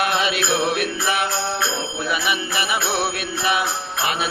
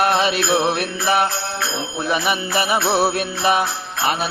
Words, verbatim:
Hari Govinda Gokula Nandana Govinda Ananda